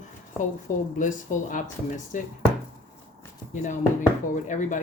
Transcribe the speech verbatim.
hopeful, blissful, optimistic, you know, moving forward. Everybody